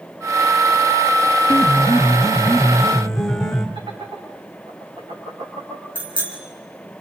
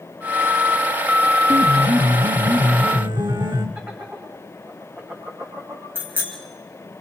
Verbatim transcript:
(no speech)